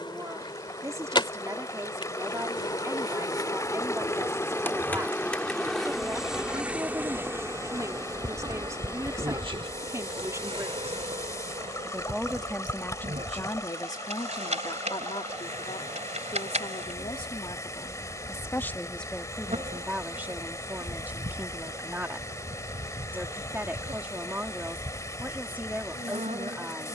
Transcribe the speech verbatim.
This is just another case of nobody and anybody or anybody else's fault. The older Kempton actor that John Davis wanted to make up ought not to be forgotten. He was some of the most remarkable, especially his rare prudence and valor shown in the aforementioned Kingdom of Granada. Their pathetic cultural mongrels, what you'll see there will open your eyes.